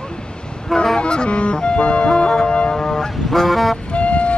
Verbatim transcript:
(no speech)